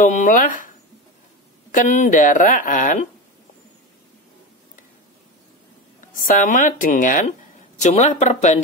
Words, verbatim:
jumlah kendaraan sama dengan jumlah perbandingan